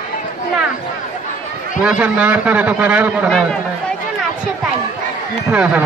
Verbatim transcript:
প্রয়োজন না আর তো করার মানে প্রয়োজন আছে তাই কি প্রয়োজন